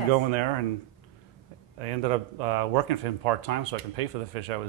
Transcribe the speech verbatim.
Go in there, and I ended up uh, working for him part-time so I can pay for the fish I was